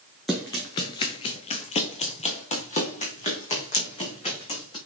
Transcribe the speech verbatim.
(no speech)